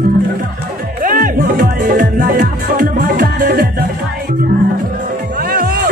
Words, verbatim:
Mobile नया phone भतार दे दो।